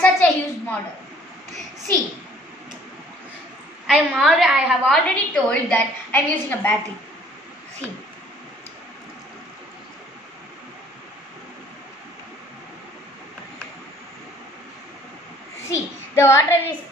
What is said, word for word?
such a huge model? See, I am already, I have already told that I am using a battery. See, see, the water is